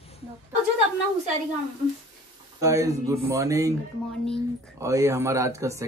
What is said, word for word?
मुझे तो अपना हुशारी का। Guys good morning. Good morning. और ये हमारा आज का